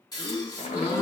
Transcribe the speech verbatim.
(no speech)